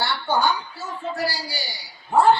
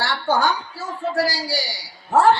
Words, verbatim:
आपको हम क्यों सुधरेंगे? हम